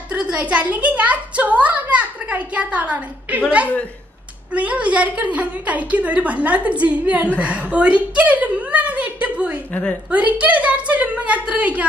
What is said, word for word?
കഴിച്ച അല്ലെങ്കിൽ ഞാൻ ചോറ് അത്ര കഴിക്കാത്ത ആളാണ്. നിങ്ങൾ വിചാരിക്കണം ഞങ്ങൾ കഴിക്കുന്ന ഒരു വല്ലാത്ത ജീവിയാണ്. ഒരിക്കലും ഉമ്മനെ നെട്ടിപ്പോയി. ഒരിക്കലും വിചാരിച്ചാലും ഉമ്മ ഞാൻ അത്ര കഴിക്കാം.